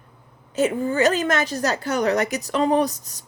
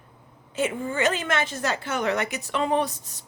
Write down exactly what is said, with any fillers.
It really matches that color, like, it's almost